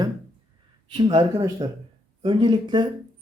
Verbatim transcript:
Şimdi arkadaşlar öncelikle